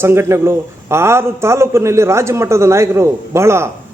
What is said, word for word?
ಸಂಘಟನೆಗಳು ಆರು ತಾಲೂಕಿನಲ್ಲಿ ರಾಜ್ಯ ಮಟ್ಟದ ನಾಯಕರು ಬಹಳ